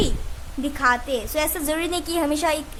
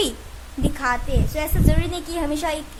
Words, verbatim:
दिखाते हैं। सो ऐसा ज़रूरी नहीं कि हमेशा एक